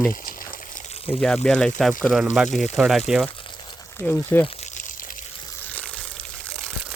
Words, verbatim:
નહીં એ જે આ બેલાય સાફ કરવાના બાકી થોડાક એવા એવું છે।